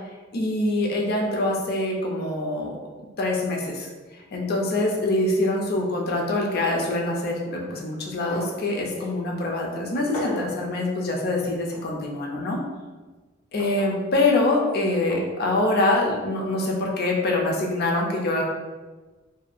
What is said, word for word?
y ella entró hace como tres meses. Entonces, le hicieron su contrato, el que a suelen hacer, pues, en muchos lados, que es como una prueba de tres meses, y al tercer mes, pues, ya se decide si continúan o no. Eh, pero, eh, ahora, no no sé por qué, pero me asignaron que yo